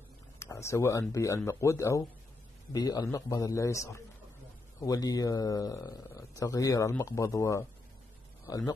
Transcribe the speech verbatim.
سواء بالمقود أو بالمقبض الأيسر. ولتغيير المقبض والمقبض